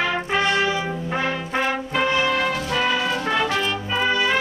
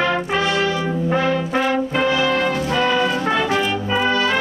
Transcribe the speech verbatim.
(no speech)